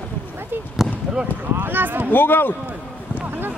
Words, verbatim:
Угол!